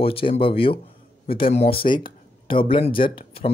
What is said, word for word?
four chamber view with a mosaic turbulent jet from